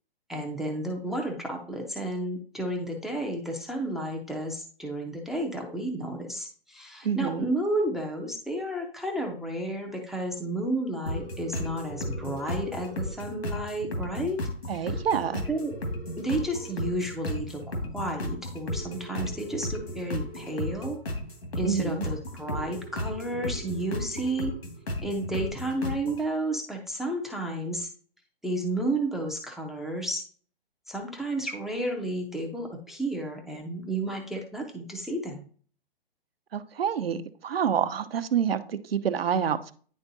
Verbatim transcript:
and then the water droplets. And during the day, the sunlight does during the day that we notice. Now, Hmm. moonbows, they are kind of rare because moonlight is not as bright as the sunlight, right? Okay, yeah. So they just usually look white, or sometimes they just look very pale instead of Hmm. those bright colors you see in daytime rainbows. But sometimes these moonbows colors, sometimes rarely, they will appear and you might get lucky to see them. Okay. Wow. I'll definitely have to keep an eye out